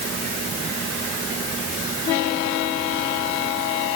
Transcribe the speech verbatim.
(no speech)